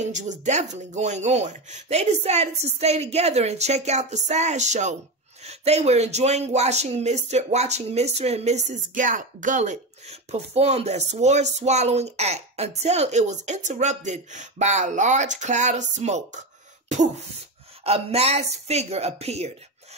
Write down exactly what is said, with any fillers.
change was definitely going on. They decided to stay together and check out the sideshow. They were enjoying watching Mister watching Mister and Missus Gullet perform their sword-swallowing act until it was interrupted by a large cloud of smoke. Poof! A masked figure appeared.